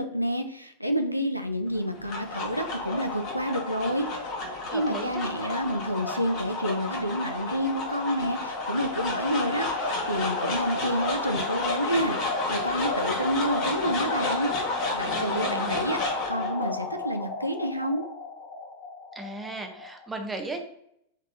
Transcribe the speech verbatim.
nè, để mình ghi lại những gì mà con đã thử đó cũng là vượt qua được rồi. Hợp lý đó. Mình thường xuyên kể chuyện một chuyện bạn yêu con nè, cũng là câu hỏi này đó. Thì mình cũng phải yêu nó từ con đến nha. Mình sẽ thích là nhật ký này không? À, mình nghĩ ấy,